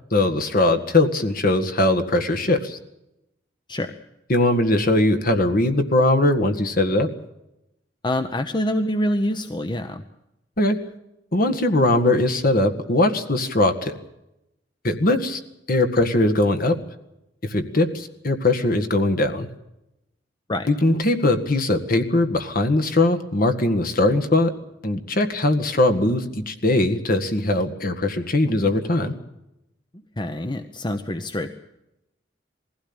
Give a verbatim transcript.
So the straw tilts and shows how the pressure shifts. Do Sure. you want me to show you how to read the barometer once you set it up? Um, actually, that would be really useful. Yeah. Okay. Once your barometer is set up, watch the straw tip. If it lifts, air pressure is going up. If it dips, air pressure is going down. You Right. can tape a piece of paper behind the straw, marking the starting spot, and check how the straw moves each day to see how air pressure changes over time. Okay. It sounds pretty straight.